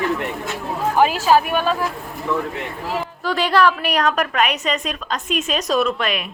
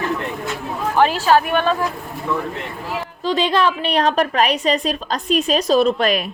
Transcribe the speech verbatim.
और ये शादी वाला घर सौ रुपये। तो देखा आपने यहाँ पर प्राइस है सिर्फ अस्सी से सौ रुपये।